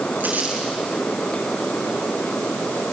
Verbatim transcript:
(no speech)